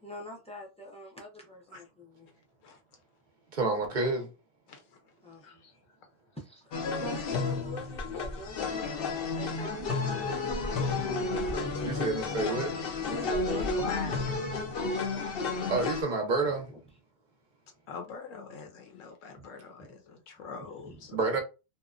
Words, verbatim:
No, not that. The um other person. Tell on my cousin. You said to say what? Oh, you talking about Berto? Oh, Berto ass ain't nobody. Berto ass a troll. So. Berto?